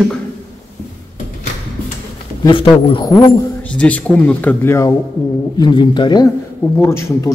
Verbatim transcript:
Лифтовой холл. Здесь комнатка для у инвентаря уборочного.